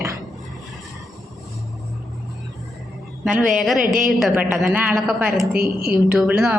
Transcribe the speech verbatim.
എന്നാലും വേഗം റെഡി ആയി കിട്ടോ. പെട്ടെന്ന് തന്നെ ആളൊക്കെ പരത്തി യൂട്യൂബിൽ